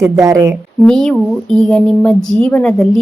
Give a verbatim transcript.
ತಿಳಿಸುತ್ತಿದ್ದಾರೆ. ನೀವು ಈಗ ನಿಮ್ಮ ಜೀವನದಲ್ಲಿ